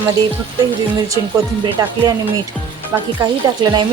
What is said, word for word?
मध्ये फक्त हिरवी मिरची कोथिंबीर टाकली आणि मीठ, बाकी काही टाकलं नाही.